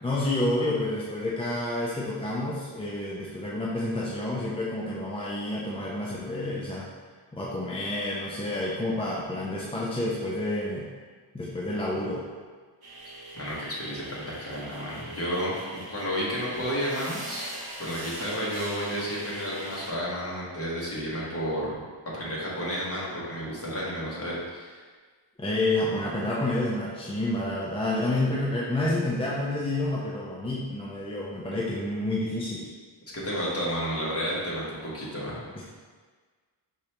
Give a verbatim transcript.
No, sí, obvio, pues después de cada vez que tocamos, eh, después de alguna presentación, siempre como que nos vamos ahí a tomar una cerveza o a comer, no sé, ahí como para plan desparche después de, después del laburo. Ah, qué experiencia tan bacana, mano. Yo, cuando vi que no podía más, con la guitarra yo decidí aprender algo más suave, mano. Entonces decidí irme por aprender japonés, mano, porque me gusta el anime, no sé. Eh, Japón, aprender japonés es una chimba, la verdad. Yo también creo una vez intenté aprender ese idioma, pero a mí no me dio, me parece que es muy difícil. Es que te falta, mano, la verdad te falta un poquito, mano.